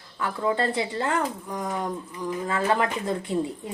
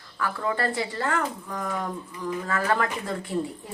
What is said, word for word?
ఆ క్రోటన్ చెట్టులో నల్ల మట్టి దొరికింది.